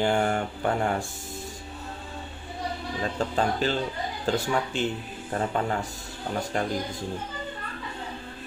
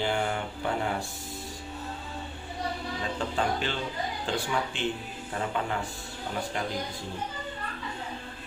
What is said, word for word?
Ya panas, laptop tampil terus mati karena panas, panas sekali di sini.